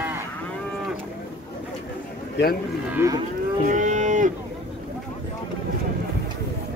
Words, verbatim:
Yani